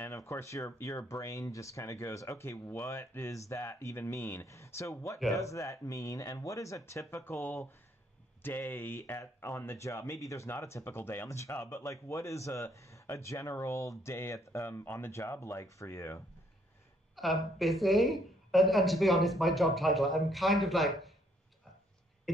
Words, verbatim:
And of course, your your brain just kind of goes, okay, what does that even mean? So what yeah. does that mean? And what is a typical day at on the job? Maybe there's not a typical day on the job, but like, what is a, a general day at, um, on the job like for you? Um, busy. And, and to be honest, my job title, I'm kind of like,